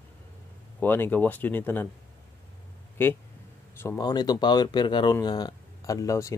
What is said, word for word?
kuha ni gawas yun ni tanan. Okay? So mao na itong power pair karon nga adlaw si